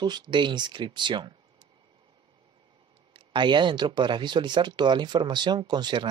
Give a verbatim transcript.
estatus de inscripción. Ahí adentro podrás visualizar toda la información concernente